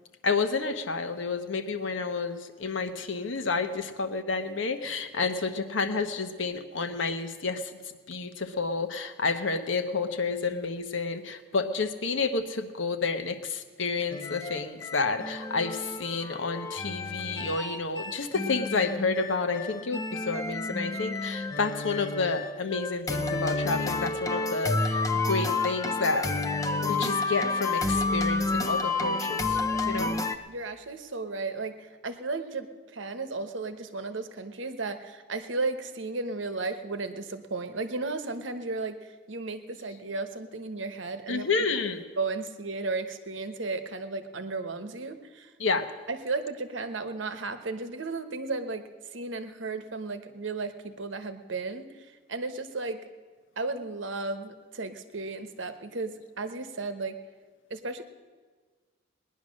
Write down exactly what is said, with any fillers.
I wasn't a child. It was maybe when I was in my teens I discovered anime, and so Japan has just been on my list. Yes, it's beautiful. I've heard their culture is amazing, but just being able to go there and experience the things that I've seen on T V, or you know, just the things I've heard about, I think it would be so amazing. I think that's one of the amazing things about traveling. That's one of the great things that we just get from experiencing other cultures, you know? You're actually so right. Like, I feel like Japan is also like just one of those countries that I feel like seeing it in real life wouldn't disappoint. Like, you know how sometimes you're like, you make this idea of something in your head and then when you Mm-hmm. go and see it or experience it, it kind of like underwhelms you. Yeah. I feel like with Japan that would not happen just because of the things I've like seen and heard from like real life people that have been. And it's just like I would love to experience that because as you said, like especially